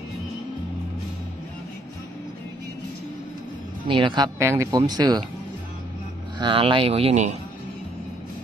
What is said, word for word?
นี่แหละครับแปลงที่ผมซื้อหาไร่ไว้อยู่นี่